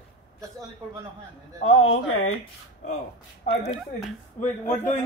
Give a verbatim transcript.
That's only for Manohan. Oh, okay. Oh. Uh, this is, wait, what doing?